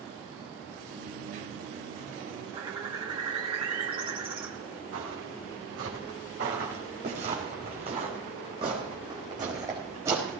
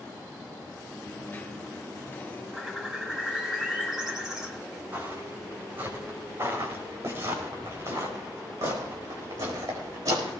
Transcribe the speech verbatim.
(no speech)